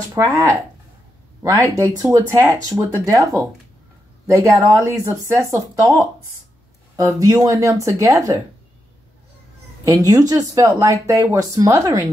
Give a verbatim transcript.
pride, right? They too attached with the devil. They got all these obsessive thoughts of viewing them together. And you just felt like they were smothering you.